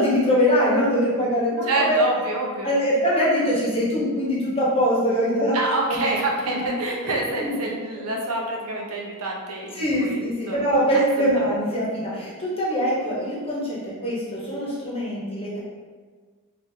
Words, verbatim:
Ti ritroverai, no, a dover pagare no, Certo, vabbè. ovvio, ovvio. E e poi mi ha detto: "Ci sei tu, quindi tutto a posto", capito? Ah, okay, va bene. Senza il la sua praticamente aiutante in Sì, sì, sì, questo. però per due mani si affida. Tuttavia, ecco, il concetto è questo: sono strumenti, le